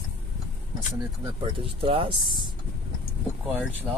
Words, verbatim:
Maçaneta na porta de trás, o corte lá,